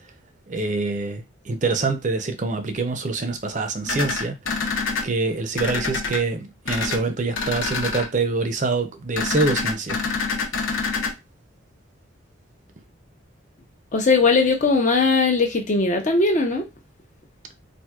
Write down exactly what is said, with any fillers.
eh, interesante decir como apliquemos soluciones basadas en ciencia, que el psicoanálisis que en ese momento ya estaba siendo categorizado de pseudociencia. O sea, igual le dio como más legitimidad también, ¿o no?